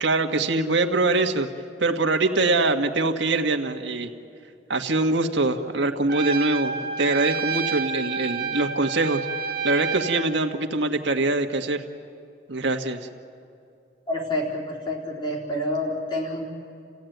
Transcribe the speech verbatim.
Claro que sí, voy a probar eso, pero por ahorita ya me tengo que ir, Diana, y ha sido un gusto hablar con vos de nuevo. Te agradezco mucho el- el- el- los consejos. La verdad es que sí ya me da un poquito más de claridad de qué hacer. Gracias. Perfecto, perfecto. Te espero tengas